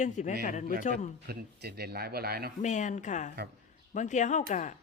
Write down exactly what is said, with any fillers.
จังสิแม่ค่ะท่านผู้ชมเพิ่นจะเด่นหลายบ่หลายเนาะแม่นค่ะครับบางเที่ยเฮาก็